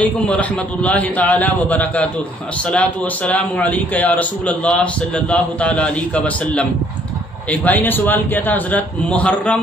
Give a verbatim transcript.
वरहमतुल्लाहि ताला वबरकातुहु। अस्सलातु वस्सलामु अलैका या रसूल अल्लाह सल्लल्लाहु ताला अलैहि वसल्लम। एक भाई ने सवाल किया था, हज़रत मुहर्रम